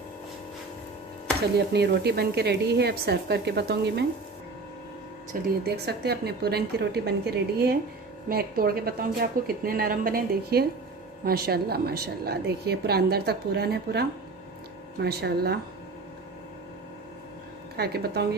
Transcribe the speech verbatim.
चलिए अपनी रोटी बन के रेडी है, अब सर्व करके बताऊंगी मैं। चलिए देख सकते हैं अपने पूरन की रोटी बन के रेडी है। मैं एक तोड़ के बताऊंगी आपको कितने नरम बने। देखिए माशाल्लाह माशाल्लाह, देखिए पूरा अंदर तक पूरन है पूरा माशाल्लाह। खा के बताऊंगी।